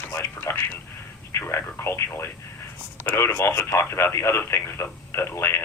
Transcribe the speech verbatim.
maximize production through agriculturally. But Odum also talked about the other things that, that land